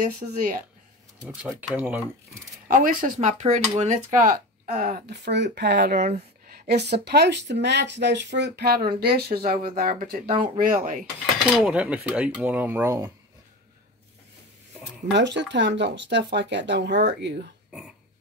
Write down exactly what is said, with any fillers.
This is it. Looks like cantaloupe. Oh, this is my pretty one. It's got uh, the fruit pattern. It's supposed to match those fruit pattern dishes over there, but it don't really. I don't know what happened if you ate one of them raw. Most of the time, don't stuff like that don't hurt you.